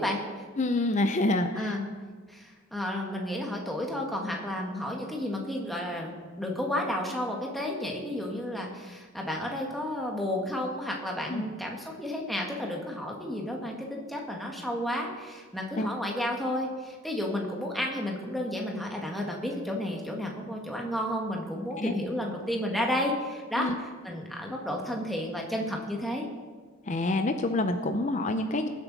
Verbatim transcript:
Bạn, ừm, à, ờ, mình nghĩ là hỏi tuổi thôi, còn hoặc là hỏi những cái gì mà khi, gọi là, đừng có quá đào sâu vào cái tế nhị, ví dụ như là, à, "Bạn ở đây có buồn không?" hoặc là Ừm. "Bạn cảm xúc như thế nào?" Tức là đừng có hỏi cái gì đó mang cái tính chất là nó sâu quá, mà cứ hỏi ngoại giao thôi. Ví dụ mình cũng muốn ăn thì mình cũng đơn giản mình hỏi: "À, bạn ơi, bạn biết cái chỗ này chỗ nào có chỗ ăn ngon hông? Mình cũng muốn tìm À. hiểu lần đầu tiên mình ra đây." Đó, Ừm. mình ở góc độ thân thiện và chân thật như thế. À, nói chung là mình cũng hỏi những cái